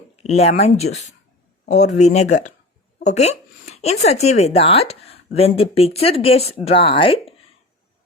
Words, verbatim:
lemon juice or vinegar. Okay, in such a way that when the picture gets dried,